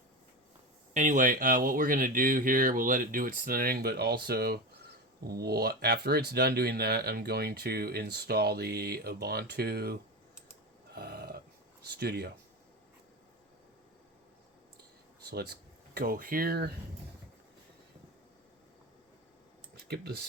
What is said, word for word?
Anyway, uh, what we're going to do here, we'll let it do its thing, but also what, after it's done doing that, I'm going to install the Ubuntu uh, Studio. So let's go here. Skip this